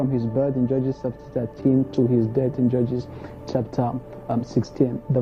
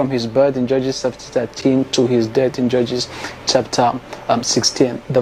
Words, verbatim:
from his birth in Judges chapter thirteen to his death in Judges chapter um, sixteen. The